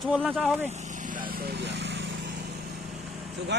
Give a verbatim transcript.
बोलना चाहोगे?